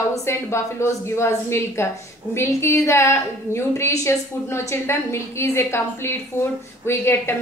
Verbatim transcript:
Cows and buffaloes give us milk. Milk is a nutritious food, no children. Milk is a complete food. We get